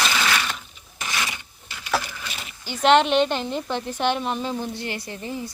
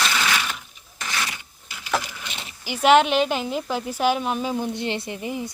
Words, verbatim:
ఈసారి లేట్ అయింది, ప్రతిసారి మమ్మీ ముందు చేసేది.